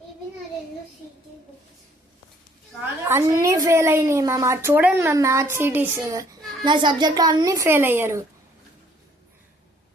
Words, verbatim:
అన్ని ఫెయిల్ అయినాయి మ్యామ్. అది చూడండి మ్యామ్ మ్యాథ్స్ సిటీస్ నా సబ్జెక్ట్లో అన్ని ఫెయిల్ అయ్యారు.